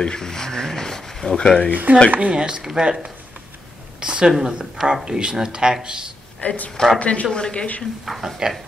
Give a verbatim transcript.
right. Okay. Let me ask about some of the properties and the tax. It's property. Potential litigation. Okay.